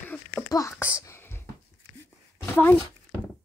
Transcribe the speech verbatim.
a box. Find